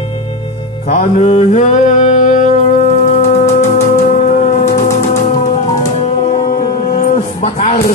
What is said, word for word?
가능해. Bakar.